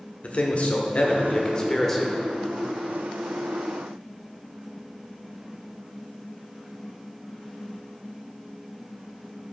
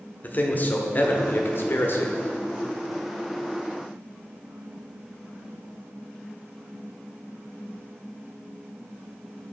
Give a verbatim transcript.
The thing was so evidently a conspiracy.